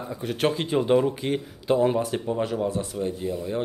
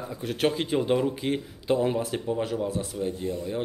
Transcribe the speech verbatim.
akože čo chytil do ruky, to on vlastne považoval za svoje dielo. Jo?